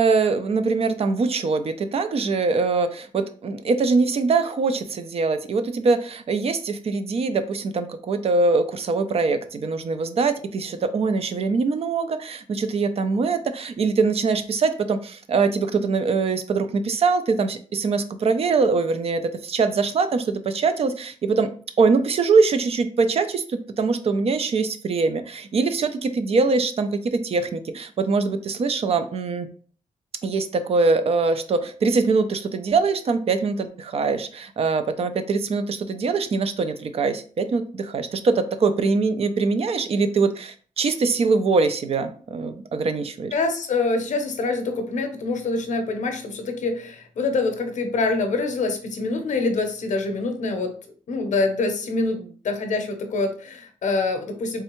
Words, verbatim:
Э, например, там в учебе ты также, э, вот, м, это же не всегда хочется делать. И вот у тебя есть впереди, допустим, там какой-то курсовой проект, тебе нужно его сдать, и ты что-то: "Ой, ну еще времени много, ну чё-то я там это". Или ты начинаешь писать, потом, э, тебе кто-то на э, из подруг написал, ты там с эсэмэску проверила, ой, вернее, этот в чат зашла, там что-то початилась, и потом: "Ой, ну посижу еще чуть-чуть, початюсь тут, потому что у меня еще есть время". Или все-таки ты делаешь там какие-то техники. Вот, может быть, ты слышала, м, есть такое, э, что тридцать минут ты что-то делаешь, там пять минут отдыхаешь, э, потом опять тридцать минут ты что-то делаешь, ни на что не отвлекаясь, пять минут отдыхаешь. Ты что-то такое приме применяешь или ты вот чисто силой воли себя, э, ограничиваешь? Сейчас, э, сейчас я стараюсь это только применять, потому что начинаю понимать, что все-таки вот это вот, как ты правильно выразилась, пятиминутное или двадцати даже минутное, вот, ну, до двадцати минут доходящего такое вот, э, допустим,